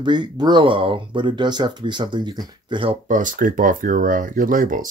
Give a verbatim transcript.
be Brillo, but it does have to be something you can to help uh, scrape off your uh, your labels.